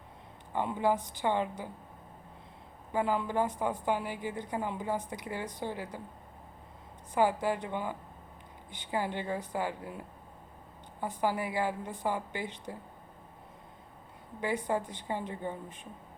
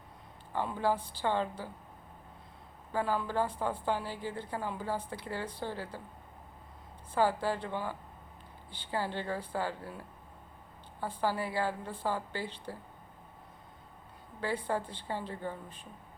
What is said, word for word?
Ambulans çağırdı. Ben ambulansla hastaneye gelirken ambulanstakilere söyledim. Saatlerce bana işkence gösterdiğini. Hastaneye geldiğimde saat beşti. beş saat işkence görmüşüm.